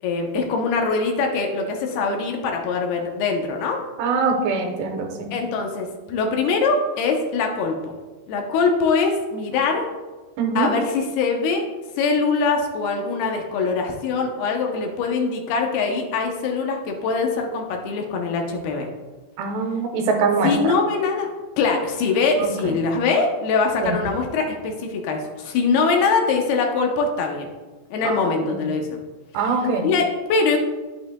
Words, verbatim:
Eh, es como una ruedita que lo que hace es abrir para poder ver dentro, ¿no? Ah, ok, entiendo, sí. Entonces, lo primero es la colpo. La colpo es mirar uh-huh. a ver si se ve células o alguna descoloración o algo que le puede indicar que ahí hay células que pueden ser compatibles con el H P V. Ah, y sacar muestra. Si no ve nada, claro, si ve, okay. si las ve, le va a sacar sí. una muestra específica a eso. Si no ve nada, te dice la colpo está bien. En el ah. momento te lo dice. Ah, ok. Y hay, pero